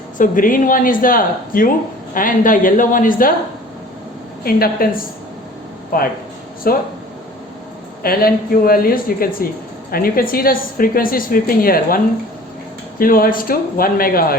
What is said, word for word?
So green one is the Q and the yellow one is the inductance part. So L and Q values you can see, and you can see the frequency sweeping here, one kilohertz to one megahertz.